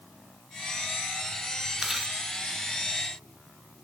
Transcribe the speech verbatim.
(no speech)